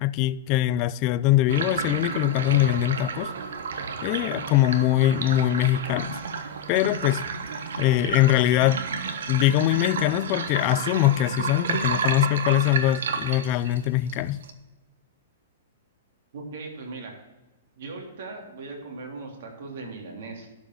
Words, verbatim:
Aquí, que en la ciudad donde vivo, es el único lugar donde venden tacos, eh, como muy, muy mexicanos. Pero pues, eh, en realidad digo muy mexicanos porque asumo que así son, porque no conozco cuáles son los, los realmente mexicanos. Ok, pues mira, yo ahorita voy a comer unos tacos de milanesa.